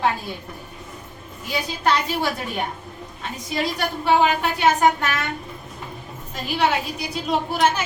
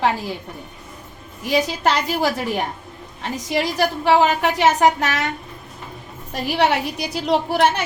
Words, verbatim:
पाणी इकडे ही अशी ताजी वजडी आहे आणि शेळी जर तुमका वळखाची असत ना तर ही बघा ही त्याची लोकूर आहे ना